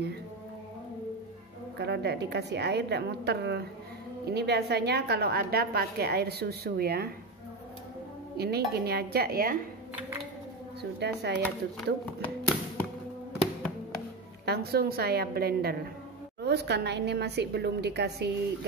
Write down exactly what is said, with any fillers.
Kalau tidak dikasih air tidak muter. Ini biasanya kalau ada pakai air susu ya. Ini gini aja ya. Sudah saya tutup. Langsung saya blender. Terus karena ini masih belum dikasih